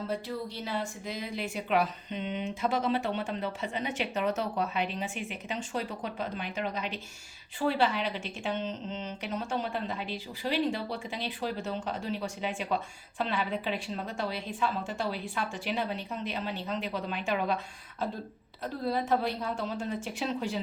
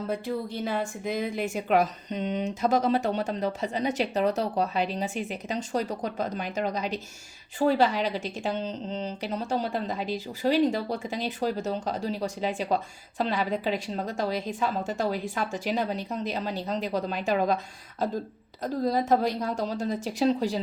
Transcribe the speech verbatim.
Number two gina side lazy craw. Tabaka Matomatam do Pazana check the roto hiding a season, Kitang Shoy Pokot, the Minter Hadi, Shoy Baharaga, Kitang Kenomatomatam, the Hadi, showing the Potang Shoy Badonka, Adunico Silasequa. Some have the correction Magata, his hap, Magata, his hap, the Chena, Banikang, the Amanikang, the Minter Roga, Adu, Adu, Taba in Tomatam, the section question.